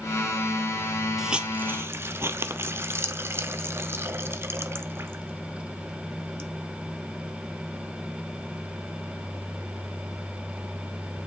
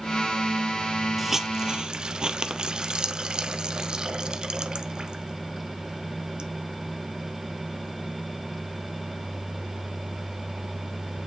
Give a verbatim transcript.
(no speech)